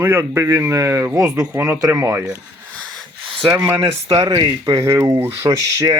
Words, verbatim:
Ну, якби він воздух воно тримає. Це в мене старий ПГУ, що ще